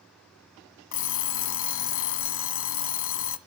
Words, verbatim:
(no speech)